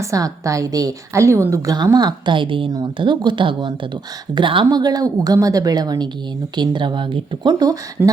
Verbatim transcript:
ಆಗ್ತಾ ಇದೆ, ಅಲ್ಲಿ ಒಂದು ಗ್ರಾಮ ಆಗ್ತಾ ಇದೆ ಎನ್ನುವಂಥದ್ದು ಗೊತ್ತಾಗುವಂಥದ್ದು. ಗ್ರಾಮಗಳ ಉಗಮದ ಬೆಳವಣಿಗೆಯನ್ನು ಕೇಂದ್ರವಾಗಿಟ್ಟುಕೊಂಡು